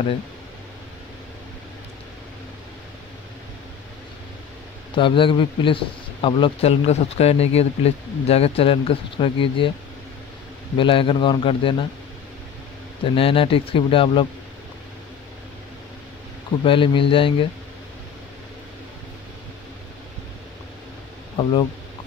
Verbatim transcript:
तो आप जाके भी प्लीज़ आप लोग चैनल का सब्सक्राइब नहीं किए तो प्लीज़ जाकर चैनल का सब्सक्राइब कीजिए, बेल आइकन को ऑन कर देना। तो नए नए टिप्स की वीडियो आप लोग को पहले मिल जाएंगे। आप लोग